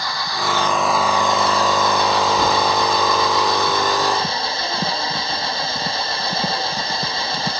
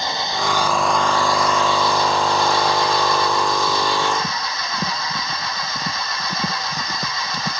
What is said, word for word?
(no speech)